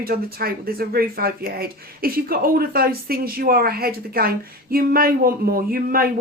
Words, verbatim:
on the table, there's a roof over your head. If you've got all of those things, you are ahead of the game. You may want more, you may want